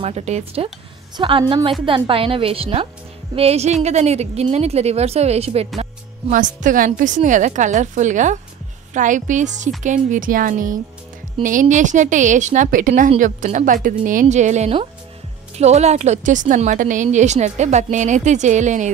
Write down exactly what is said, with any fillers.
మాట taste. So అన్నం అయితే దానిపైన వేసిన వేసి ఇంకా దాని గిన్నెని ఇట్లా రివర్స్ వేసి పెట్టిన. మస్తుగా అనిపిస్తుంది కదా కలర్ఫుల్గా. ఫ్రై పీస్ చికెన్ బిర్యానీ నేను చేసినట్టే వేసినా పెట్టినా అని చెప్తున్నా, బట్ ఇది నేను చేయలేను. ఫ్లోలో అట్లా వచ్చేస్తుంది అనమాట నేను చేసినట్టే, బట్ నేనైతే చేయలేను.